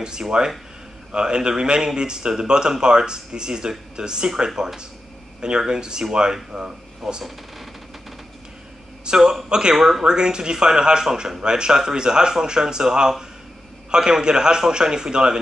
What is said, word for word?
C Y. Uh, and the remaining bits, the, the bottom part, this is the, the secret part. And you're going to see why uh, also. So, okay, we're, we're going to define a hash function, right? S H A three is a hash function, so how, how can we get a hash function if we don't have any